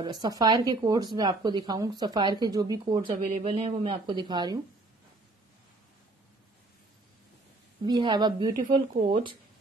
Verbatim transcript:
Sapphire के codes मैं आपको दिखाऊं, सफायर के जो भी कोड्स अवेलेबल हैं वो मैं आपको दिखा रही हूँ। We have a beautiful code